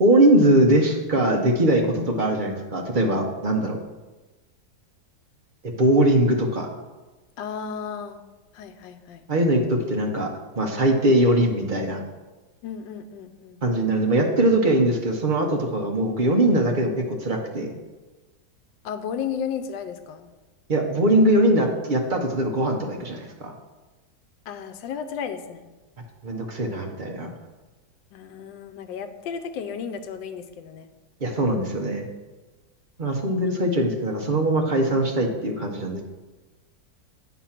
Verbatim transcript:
大人数でしかできないこととかあるじゃないですか。例えば、なんだろう。え、ボーリングとか。ああ、はいはいはい。ああいうの行くときってなんか、まあ最低よにんみたいなうんうんうんうん。感じになるんで、まあ、やってるときはいいんですけど、その後とかがもう僕よにんなだけでも結構辛くて。あ、ボーリングよにんつらいですか？いや、ボーリングよにんなやった後、例えばご飯とか行くじゃないですか。ああ、それは辛いですね。あ、めんどくせえな、みたいな。ああ、なんかやってる時はよにんがちょうどいいんですけどね。いや、そうなんですよね。まあ遊んでる最中にですけど、なんかそのまま解散したいっていう感じなんで。